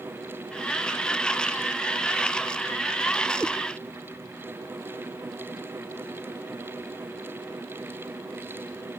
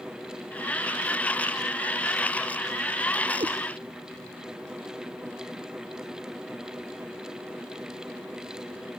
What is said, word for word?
(no speech)